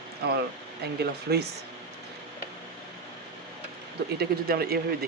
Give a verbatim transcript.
আমার angle of Luis. তো এটাকে যদি আমরা এভাবে দেখি